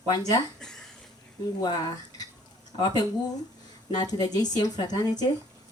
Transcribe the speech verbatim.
Kwanja Mungu awape nguvu na to the J C M fraternity